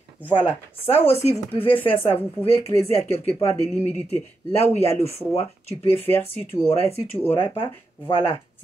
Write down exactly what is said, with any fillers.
Voilà, ça aussi vous pouvez faire ça, vous pouvez creuser à quelque part de l'humidité. Là où il y a le froid, tu peux faire si tu auras, si tu auras pas, voilà.